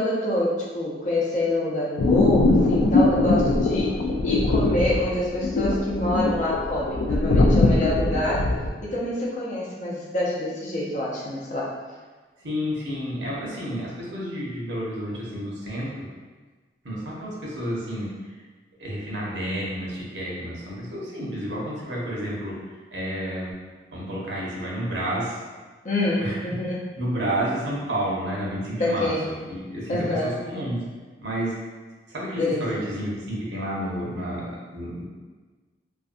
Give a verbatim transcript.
Tanto, tipo, conhecendo da roupa, assim, e tal, eu gosto de ir comer onde as pessoas que moram lá comem. Normalmente é o melhor lugar. E também você conhece mais a cidade desse jeito, eu acho, né, sei lá. Sim, sim. É, assim, as pessoas de de Belo Horizonte, assim, do centro, não são aquelas pessoas, assim, eh, refinadérrimas, chiquérrimas, são pessoas simples, igual quando você vai, por exemplo, eh, vamos colocar aí, você vai no Brás, Hum, uhum. no Brás de São Paulo, né, na vinte e cinco de Saquei. março, e, assim, são pessoas Aham. comuns, mas sabe aqueles Sei, sei. restaurantezinhos, assim, que tem lá no na